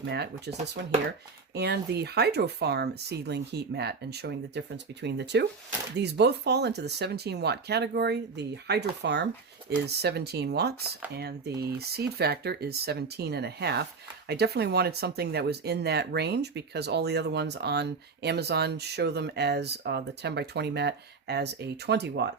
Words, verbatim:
mat, which is this one here, and the Hydro Farm seedling heat mat, and showing the difference between the two. These both fall into the seventeen watt category. The Hydro Farm is seventeen watts and the Seed Factor is seventeen and a half. I definitely wanted something that was in that range because all the other ones on Amazon show them as uh, the ten by twenty mat as a twenty watt.